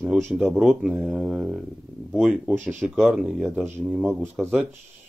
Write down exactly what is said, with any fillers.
очень добротная, бой очень шикарный. Я даже не могу сказать,